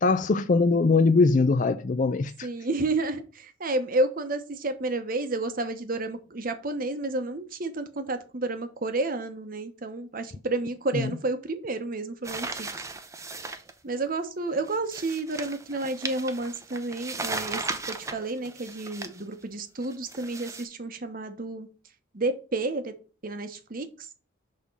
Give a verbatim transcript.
tá surfando no, no ônibusinho do hype do momento. Sim. É, eu quando assisti a primeira vez, eu gostava de dorama japonês, mas eu não tinha tanto contato com dorama coreano, né? Então, acho que pra mim o coreano foi o primeiro mesmo, foi o antigo. Mas eu gosto, eu gosto de dorama que não é de romance também. É esse que eu te falei, né? Que é de, do grupo de estudos. Também já assisti um chamado D P, ele tem na Netflix.